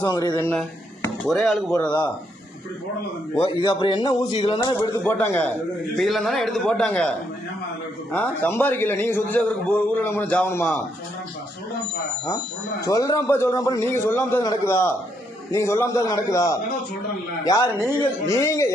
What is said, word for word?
வாங்குறது என்ன ஒரே ஆளுக்கு போடுறதா? இது அப்புறம் என்ன ஊசி இதில் தானே இப்போ எடுத்து போட்டாங்க, இப்போ இதில் தானே எடுத்து போட்டாங்க. ஆ சம்பாதிக்கல நீங்கள் சொத்து சேர்க்கறதுக்கு ஊரில் நம்ம ஜாவணுமா? ஆ சொல்கிறேன்ப்பா சொல்கிறேன்ப்பா நீங்கள் சொல்லாமல் தான் நடக்குதா? நீங்கள் சொல்லாமல் தான் நடக்குதா? யார் நீங்கள் நீங்கள்